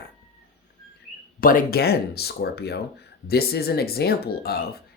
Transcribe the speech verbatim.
But again, Scorpio, this is an example of